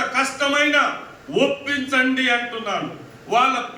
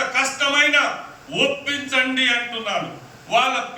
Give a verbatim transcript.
కష్టమైన ఒప్పించండి అంటున్నాను. వాళ్ళ